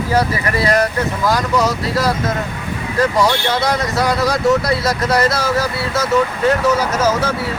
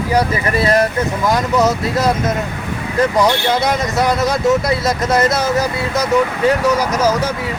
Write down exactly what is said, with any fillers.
ਰੁਪਇਆ ਦਿਖ ਰਿਹਾ ਹੈ ਤੇ ਸਮਾਨ ਬਹੁਤ ਸੀਗਾ ਅੰਦਰ ਤੇ ਬਹੁਤ ਜ਼ਿਆਦਾ ਨੁਕਸਾਨ ਹੋ ਗਿਆ। ਦੋ ਢਾਈ ਲੱਖ ਦਾ ਇਹਦਾ ਹੋ ਗਿਆ ਵੀਰ ਦਾ, ਦੋ ਡੇਢ ਦੋ ਲੱਖ ਦਾ ਉਹਦਾ ਵੀਰ